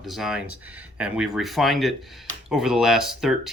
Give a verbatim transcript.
designs, and we've refined it over the last thirteen